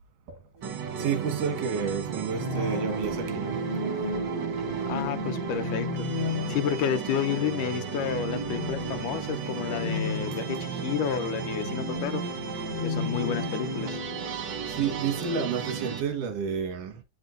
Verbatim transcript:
Sí, justo el que fundó este Hayao Miyazaki. Ah, pues perfecto. Sí, porque de Estudio Ghibli me he visto las películas famosas como la de Viaje Chihiro o la de Mi Vecino Totoro, que son muy buenas películas. Sí, ¿viste la más reciente, la de